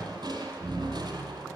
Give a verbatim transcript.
(no speech)